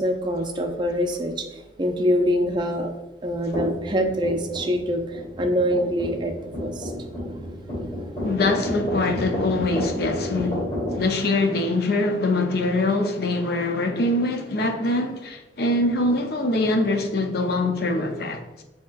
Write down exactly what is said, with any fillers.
The cost of her research, including her uh, the health risks she took unknowingly at the first. That's the part that always gets me. The sheer danger of the materials they were working with back then and how little they understood the long term effect.